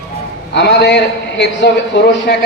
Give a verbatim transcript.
আমাদের হিফজ ফুরুশ